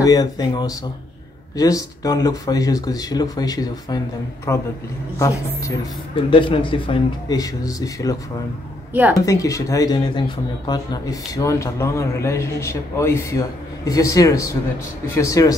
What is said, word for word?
weird thing also. Just don't look for issues, because if you look for issues, you'll find them probably. Perfect. Yes. You'll, you'll definitely find issues if you look for them. Yeah. I don't think you should hide anything from your partner if you want a longer relationship, or if you're if you're serious with it. If you're serious.